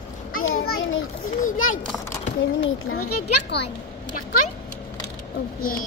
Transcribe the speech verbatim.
Yeah, we need, we need lights. Yeah, we need lights. We get dragon. Dragon? Okay. Yeah.